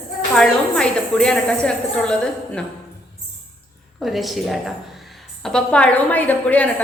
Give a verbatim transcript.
പഴവും മൈദപ്പൊടിയാണ് കേട്ടോ ചേർത്തിട്ടുള്ളത്. എന്നാ ഒരു രക്ഷയില്ല കേട്ടോ. അപ്പം പഴവും മൈദപ്പൊടിയാണ് കേട്ടോ